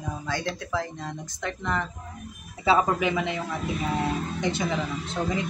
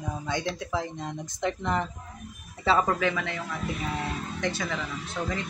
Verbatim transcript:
uh, ma-identify na nag-start na nagkakaproblema na yung ating uh, tensioner. Ano? So, ganito